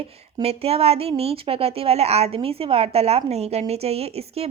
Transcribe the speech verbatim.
मिथ्यावादी नीच प्रकृति वाले आदमी से वार्तालाप नहीं करनी चाहिए। इसके